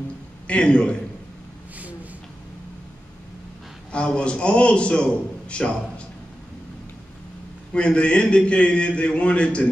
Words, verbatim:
annually. I was also shocked when they indicated they wanted to